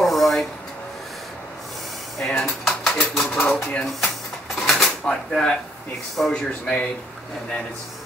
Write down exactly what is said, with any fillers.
Polaroid, and it will go in like that. The exposure is made, and then it's